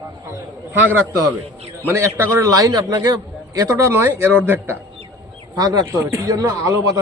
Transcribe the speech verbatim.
ফাঁক রাখতে হবে, মানে একটা করে লাইন আপনাকে এতটা নয় এর অর্ধেকটা ফাঁক রাখতে হবে। কি জন্য? আলো বাতাস